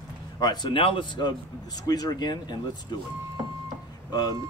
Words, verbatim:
All right, so now let's uh, squeeze her again, and let's do it. Uh,